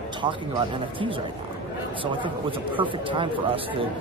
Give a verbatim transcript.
talking about N F Ts right now. So I think it was a perfect time for us to